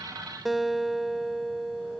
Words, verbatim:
(no speech)